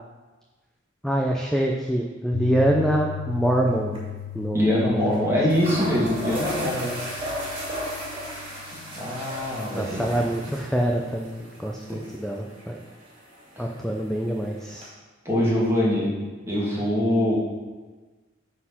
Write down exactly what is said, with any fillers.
Ai, achei aqui. Liana Mormon. No... Liana Mormon. É isso mesmo. Ah, nossa, ela é muito fera também. Gosto muito dela. Tá atuando bem demais. Pô, Giovanni, eu vou